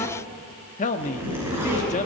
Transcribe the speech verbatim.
Help me. Please jump.